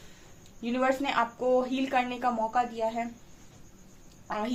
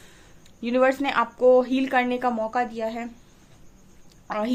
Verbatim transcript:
Universe ने आपको heal करने का मौका दिया है।